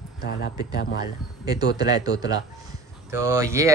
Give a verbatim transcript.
तो lapit tayo mahal. Eh, tutula, tutula. तो ये